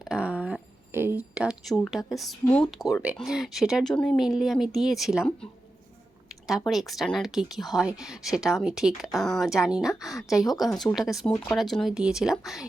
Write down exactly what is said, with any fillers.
এইটা চুলটাকে স্মুথ করবে, সেটার জন্যই মেনলি আমি দিয়েছিলাম। তারপরে এক্সটার্নাল কী কী হয় সেটা আমি ঠিক জানি না, যাই হোক চুলটাকে স্মুথ করার জন্যই দিয়েছিলাম।